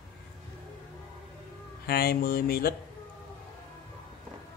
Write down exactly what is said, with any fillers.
hai mươi mi li lít.